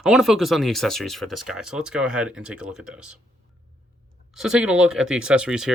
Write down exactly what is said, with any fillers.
I want to focus on the accessories for this guy. So let's go ahead and take a look at those. So taking a look at the accessories here,